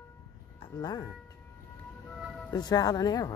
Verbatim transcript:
I've learned. The trial and error.